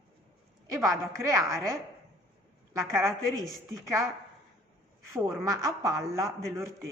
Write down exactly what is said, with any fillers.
e vado a creare la caratteristica forma a palla dell'ortese.